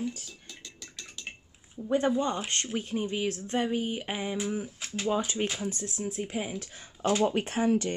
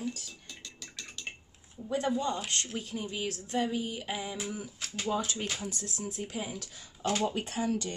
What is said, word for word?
With a wash, we can either use very um, watery consistency paint, or what we can do